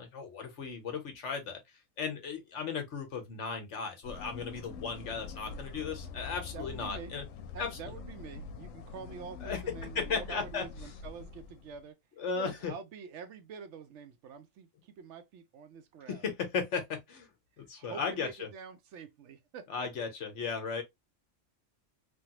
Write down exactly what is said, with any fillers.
Like, "Oh, what if we what if we tried that?" And, eh, I'm in a group of nine guys. What, I'm gonna be the one guy that's not gonna do this? A That absolutely would be not, me. and That that absolute would be me. You can call me all kinds of names, all kinda names when fellas get together. Uh Listen, I'll be every bit of those names, but I'm see keeping my feet on this ground. That's fa Hope I we make it getcha. down safely. I getcha, yeah, right.